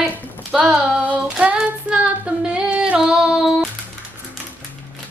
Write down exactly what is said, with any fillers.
bow. That's not the middle.